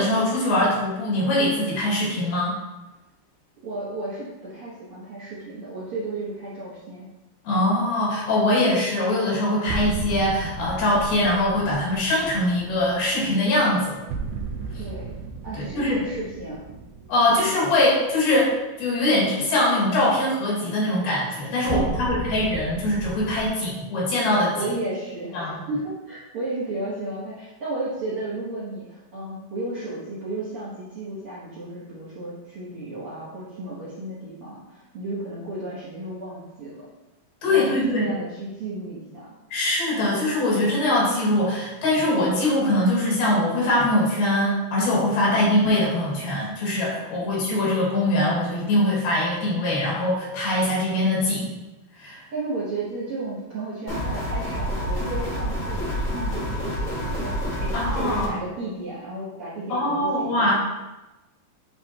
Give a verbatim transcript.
的时候出去玩徒步，你会给自己拍视频吗？我我是不太喜欢拍视频的，我最多就是拍照片。哦哦，我也是，我有的时候会拍一些呃照片，然后会把它们生成一个视频的样子。对，啊，对，是什么视就是频啊？呃，就是会就是就有点像那种照片合集的那种感觉，但是我不太会拍人，就是只会拍景，我见到的景我也是，啊。我也是比较喜欢拍，但我又觉得，如果你嗯不用手机，不用相机记录下，你就是比如说去旅游啊，或者去某个新的地方，你就可能过一段时间就会忘记了，你对要对对，尽量的去记录一下。是的，就是我觉得真的要记录，但是我记录可能就是像我会发朋友圈，而且我会发带定位的朋友圈，就是我会去过这个公园，我就一定会发一个定位，然后拍一下这边的景。但是我觉得这种朋友圈发的太少了，我就会放自己亲自解锁，比如说，哎，这里是哪个地点，然后把地点都记录哦，下来。哇，